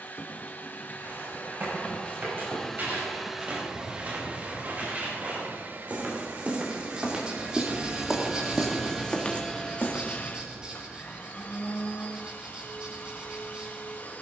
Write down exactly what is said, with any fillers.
(no speech)